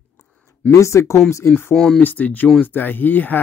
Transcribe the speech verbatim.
Mister Combs informed Mister Jones that he had